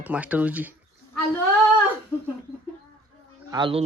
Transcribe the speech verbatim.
master जी आलो आलो